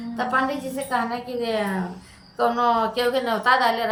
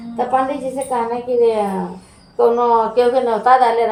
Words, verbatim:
तो पंडित जी से कहना कि कोनो केहू के न्योता डाले